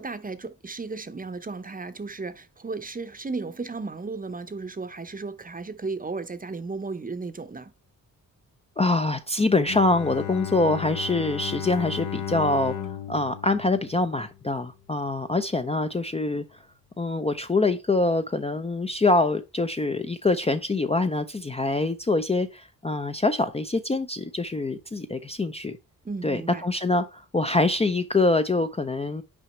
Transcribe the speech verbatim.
大概状是一个什么样的状态啊？就是会是是那种非常忙碌的吗？就是说还是说可还是可以偶尔在家里摸摸鱼的那种的？啊，基本上我的工作还是时间还是比较呃，安排的比较满的。啊，而且呢，就是，嗯，我除了一个可能需要就是一个全职以外呢，自己还做一些，呃，小小的一些兼职，就是自己的一个兴趣。嗯，对，那明白。同时呢，我还是一个就可能